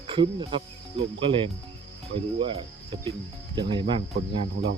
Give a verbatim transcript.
ครึ้มนะครับลมก็แรงคอยดูว่าจะเป็นยังไงบ้างผลงานของเรา